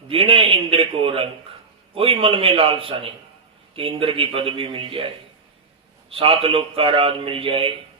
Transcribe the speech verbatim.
गिने इंद्र को रंक, कोई मन में लालसा नहीं कि इंद्र की पदवी मिल जाए, सात लोक का राज मिल जाए,